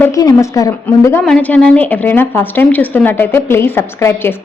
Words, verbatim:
అందరికీ నమస్కారం. ముందుగా మన ఛానల్ని ఎవరైనా ఫస్ట్ టైం చూస్తున్నట్టయితే ప్లీజ్ సబ్స్క్రైబ్ చేసుకోండి.